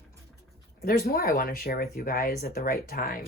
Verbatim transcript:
there's more I want to share with you guys at the right time.